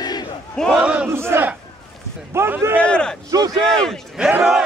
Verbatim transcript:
Понад усе! Бандера! Шухевич! Герой!